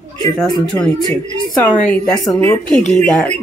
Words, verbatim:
two thousand twenty-two. Sorry, that's a little piggy that